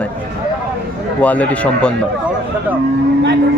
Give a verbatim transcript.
Quality সম্পন্ন।